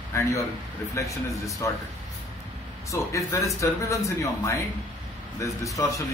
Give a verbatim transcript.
and your reflection is distorted. So if there is turbulence in your mind, there is distortion